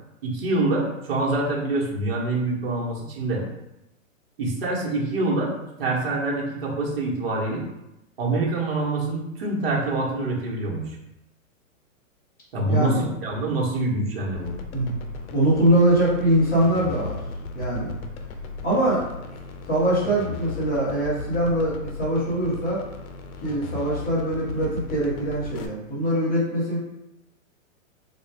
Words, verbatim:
iki yılda, şu an zaten biliyorsun dünyanın en büyük donanması Çin'de. İsterse iki yılda tersanelerdeki kapasite itibariyle Amerikan donanmasının tüm tertibatını üretebiliyormuş. Ya bu yani, nasıl bir planla, nasıl bir güç yani bu? Onu kullanacak bir insanlar da var. Yani. Ama savaşlar mesela eğer silahla bir savaş olursa ki savaşlar böyle pratik gerektiren şeyler. Bunları üretmesi